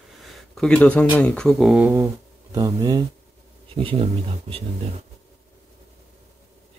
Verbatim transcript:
크기도 상당히 크고 그 다음에 싱싱합니다. 보시는 대로